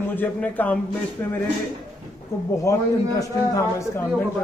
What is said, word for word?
मुझे अपने काम प्लेस पे मेरे को बहुत इंटरेस्टिंग था, मैं इस काम में